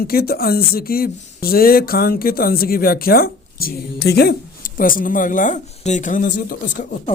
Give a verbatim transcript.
रेखांकित अंश की रेखांकित अंश की व्याख्या, ठीक है। प्रश्न नंबर अगला रेखांकित अंश, तो उसका